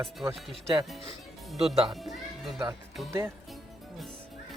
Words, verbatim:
Трошки ще додати, додати туди.